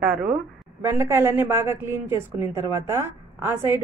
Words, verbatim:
బెండకాయలన్నీ బాగా క్లీన్ చేసుకున్న తర్వాత ఆ సైడ్